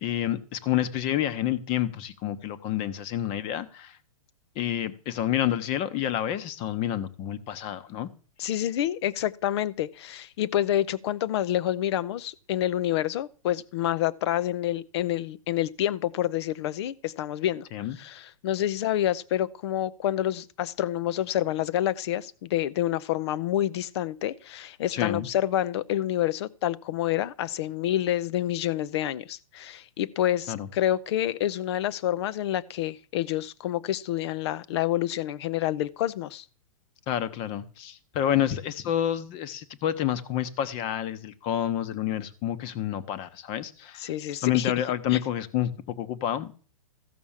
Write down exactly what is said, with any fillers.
eh, es como una especie de viaje en el tiempo, si como que lo condensas en una idea. Eh, estamos mirando al cielo y a la vez estamos mirando como el pasado, ¿no? Sí, sí, sí, exactamente. Y pues de hecho, cuanto más lejos miramos en el universo, pues más atrás en el, en el, en el tiempo, por decirlo así, estamos viendo. Sí, No sé si sabías, pero como cuando los astrónomos observan las galaxias de, de una forma muy distante, sí, están observando el universo tal como era hace miles de millones de años. Y pues claro. creo que es una de las formas en la que ellos como que estudian la, la evolución en general del cosmos. Claro, claro. Pero bueno, es- estos, este tipo de temas como espaciales, del cosmos, del universo, como que es un no parar, ¿sabes? Sí, sí, Justamente ahori- sí. ahorita me coges como un poco ocupado,